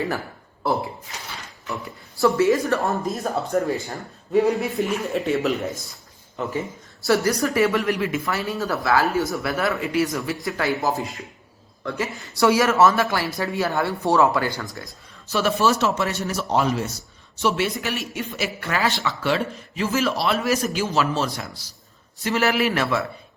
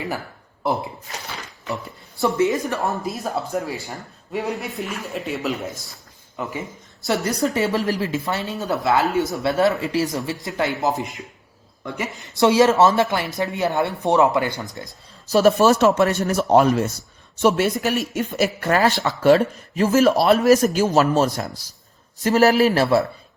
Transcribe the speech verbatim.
Okay, okay. So based on these observation, we will be filling a table, guys. Okay. So this table will be defining the values, whether it is which type of issue. Okay. So here on the client side, we are having four operations, guys. So the first operation is always. So basically, if a crash occurred, you will always give one more chance. Similarly, never.